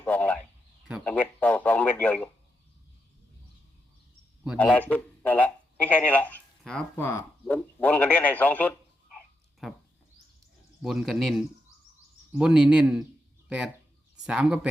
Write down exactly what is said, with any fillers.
สองไหลเม็ดสองสองเม็ดเดียวอยู่อะไรชุดนั่นแหละนี่แค่นี้ละครับว่าบนบนกันเน้นในสองชุดครับบนกันเน้นบนนี่เน้นแปดสามกับ